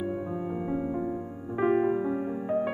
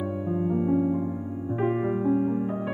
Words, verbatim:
(no speech)